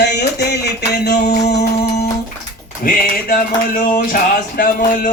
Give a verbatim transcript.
తెలిపెను వేదములు శాస్త్రములు